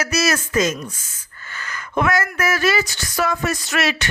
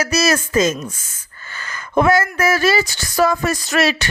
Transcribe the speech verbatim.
these things. When they reached Sophie Street,